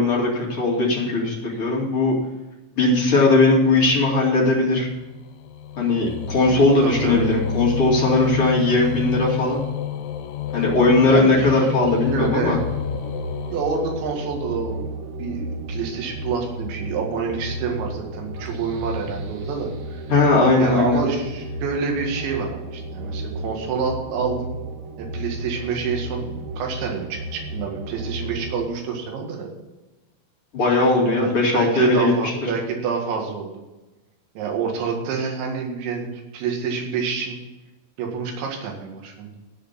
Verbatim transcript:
Oyunlarda kötü olduğu için kötüdür diyorum. Bu bilgisayar da benim bu işimi halledebilir. Hani konsol da düşünebilirim. Konsol sanırım şu an yirmi bin lira falan. Hani oyunlara ne kadar pahalı bilmiyorum ama. Ya orada konsolda bir PlayStation Plus mı diye bir şey, abonelik sistemi var zaten. Çok oyun var herhalde orada da. He aynen ama aynen. Böyle bir şey var işte mesela konsol al, al yani PlayStation beşe son kaç tane çıktı çıktı abi? PlayStation beş çıkalı üç dört sene oldu herhalde. Bayağı oldu ya. beş altıya bile gitmiştir. Belki daha fazla oldu. Yani ortalıkta hani yani PlayStation beş için yapılmış kaç tane var şu an?